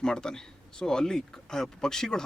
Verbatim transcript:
ಮಾಡ್ತಾನೆ. ಸೊ ಅಲ್ಲಿ ಪಕ್ಷಿಗಳು